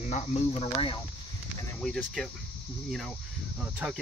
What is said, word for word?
not moving around. And then we just kept, you know, uh, tucking